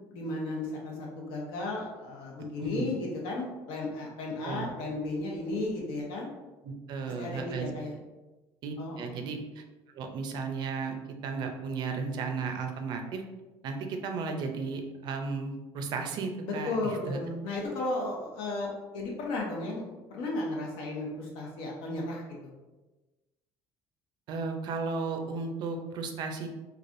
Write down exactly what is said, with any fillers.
Di mana misalkan satu gagal, eee, begini gitu kan, plan A plan A, Betul. plan B-nya ini gitu ya kan? Betul, Masih ada gitu heeh, ya, Kak, ya? iya, Oh, jadi oke. kalau misalnya kita nggak punya rencana alternatif, nanti kita malah jadi, mmm, frustasi tuh, Kak, Betul gitu. betul. Nah itu kalau, eee, jadi pernah dong ya, pernah nggak ngerasain frustasi atau nyerah gitu? Eee, kalau untuk frustasi